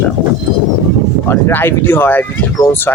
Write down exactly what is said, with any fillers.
আর এটা আইভিডি হয়, আইভিডি ক্লোজ হয়।